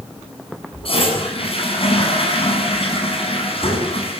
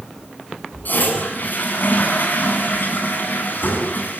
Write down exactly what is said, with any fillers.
(no speech)